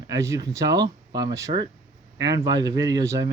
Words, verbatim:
as you can tell by my shirt and by the videos I make.